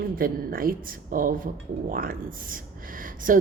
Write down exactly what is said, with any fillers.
the Knight of Wands. So